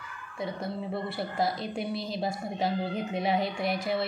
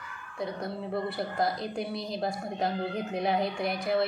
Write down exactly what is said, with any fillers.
तर तुम्ही बघू शकता इथे मी हे बासमती तांदूळ घेतलेला आहे. तर याच्या